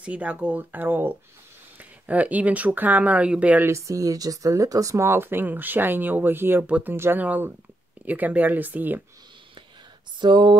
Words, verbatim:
see that gold at all. Uh, even through camera you barely see. It's just a little small thing shiny over here, but in general you can barely see. So